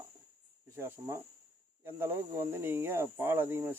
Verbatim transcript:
விசேஷமாக எந்த அளவுக்கு வந்து நீங்கள் பால் அதிகமாக